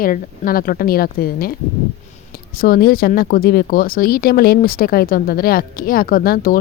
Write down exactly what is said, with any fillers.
ಎರಡು ನಾಲ್ಕು ಲೋಟ ನೀರು ಹಾಕ್ತಿದ್ದೀನಿ. ಸೊ ನೀರು ಚೆನ್ನಾಗಿ ಕುದಿಬೇಕು. ಸೊ ಈ ಟೈಮಲ್ಲಿ ಏನು ಮಿಸ್ಟೇಕ್ ಆಯಿತು ಅಂತಂದರೆ ಅಕ್ಕಿ ಹಾಕೋದನ್ನ ತೋ